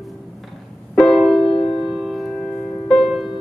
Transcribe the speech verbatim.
(no speech)